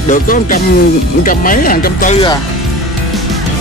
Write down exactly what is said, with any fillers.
Được có trăm trăm mấy à, trăm tư à.